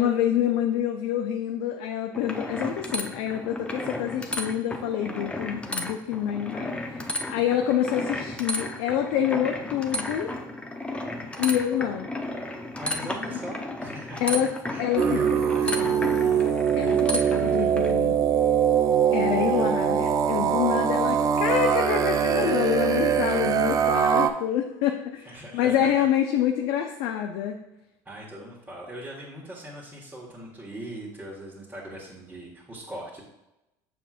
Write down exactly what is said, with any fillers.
Uma vez minha mãe me ouviu rindo, aí ela perguntou, assim, aí ela perguntou o que você está assistindo, eu falei Bookman. Aí ela começou a assistir, ela terminou tudo e eu não. Ela, ela, ela era hilária, ela do nada, ela no quarto. Mas é realmente muito engraçada. Ai, todo mundo fala. Eu já vi muita cena assim solta no Twitter, às vezes no Instagram, assim, de os cortes.